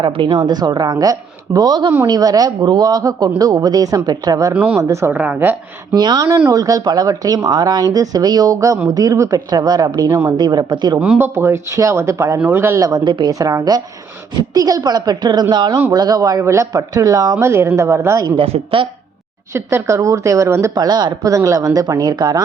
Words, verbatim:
அப்படின்னு வந்து சொல்கிறாங்க. போக முனிவரை குருவாக கொண்டு உபதேசம் பெற்றவர்னு வந்து சொல்கிறாங்க. ஞான நூல்கள் பலவற்றையும் ஆராய்ந்து சிவயோக முதிர்வு பெற்றவர் அப்படின்னு வந்து இவரை பற்றி ரொம்ப புகழ்ச்சியாக வந்து பல நூல்களில் வந்து பேசுகிறாங்க. சித்திகள் பல பெற்றிருந்தாலும் உலக வாழ்வில் பற்றில்லாமல் இருந்தவர் தான் இந்த சித்தர். சித்தர் கருவூர் தேவர் வந்து பல அற்புதங்களை வந்து பண்ணியிருக்காராம்.